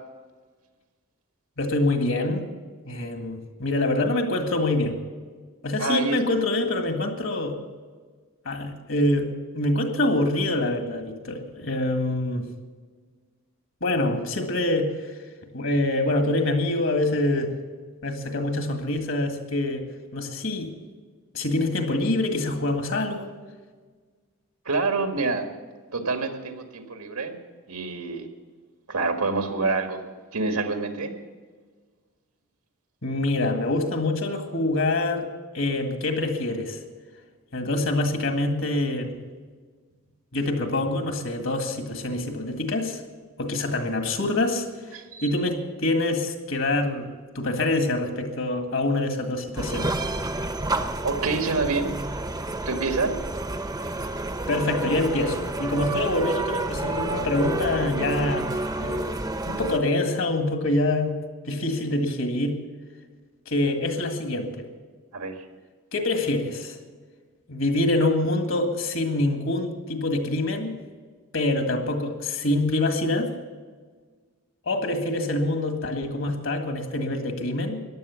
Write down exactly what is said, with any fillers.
Estoy muy bien. Eh, mira, la verdad no me encuentro muy bien. O sea, Ah, sí y me eso. encuentro bien, pero me encuentro... ah, eh, me encuentro aburrido, la verdad, Víctor. Em, bueno, siempre... eh, bueno, tú eres mi amigo, a veces me haces sacar muchas sonrisas, así que no sé si, si tienes tiempo libre, quizás jugamos algo. Claro, mira, totalmente tengo tiempo libre y claro, podemos jugar algo. ¿Tienes algo en mente? Mira, me gusta mucho el jugar eh, ¿qué prefieres? Entonces, básicamente, yo te propongo, no sé, dos situaciones hipotéticas, o quizá también absurdas, y tú me tienes que dar tu preferencia respecto a una de esas dos situaciones. Ok, suena bien. ¿Tú empiezas? Perfecto, yo empiezo. Y como estoy aburrido, quiero empezar con una pregunta ya un poco densa, un poco ya difícil de digerir, que es la siguiente. A ver. ¿Qué prefieres? ¿Vivir en un mundo sin ningún tipo de crimen, pero tampoco sin privacidad? ¿O prefieres el mundo tal y como está con este nivel de crimen,